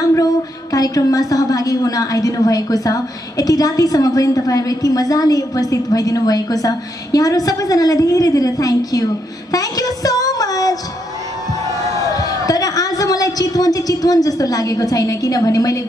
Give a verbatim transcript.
हाम्रो कार्यक्रममा सहभागी हुन आइदिनु भएको छ। यति रातिसम्म पनि तपाईहरु यति मजाले उपस्थित भइदिनु भएको छ। यहाँहरु सबैजनालाई धेरै धेरै thank you thank you so much. तर आज मलाई चितवन चाहिँ चितवन जस्तो लागेको छैन, किनभने मैले